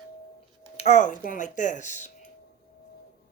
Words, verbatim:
Oh, you're going like this.